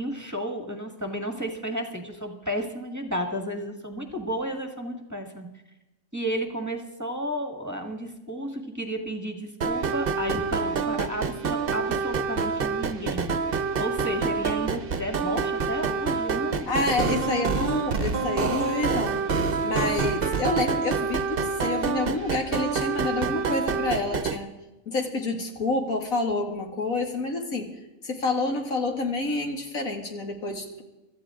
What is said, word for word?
um show, eu não, também não sei se foi recente, eu sou péssima de data, às vezes eu sou muito boa e às vezes eu sou muito péssima. E ele começou um discurso que queria pedir desculpa, aí ele falou para absolutamente ninguém. Ou seja, ele ainda debocha até hoje. Ah, é, isso aí eu não, isso aí eu não vi não. Mas eu lembro, eu vi, não sei, eu vi em algum lugar que ele tinha mandado alguma coisa pra ela, tinha, não sei se pediu desculpa ou falou alguma coisa, mas assim, se falou ou não falou também é indiferente, né? Depois de